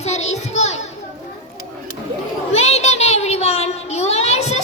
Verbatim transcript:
Sir is good. Well done everyone. You are